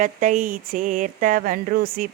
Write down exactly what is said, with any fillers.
சேர்த்தவன் ருசி